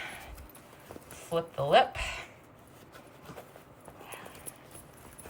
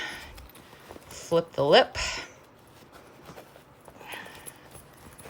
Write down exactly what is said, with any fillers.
Flip the lip.